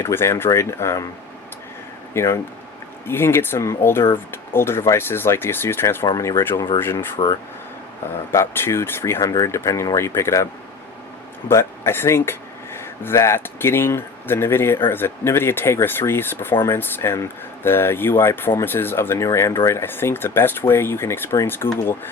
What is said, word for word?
with Android. Um, you know, you can get some older older devices like the Asus Transform in the original version for uh, about two to three hundred, depending on where you pick it up. But I think that getting the NVIDIA or the NVIDIA Tegra three's performance and the U I performances of the newer Android, I think the best way you can experience Google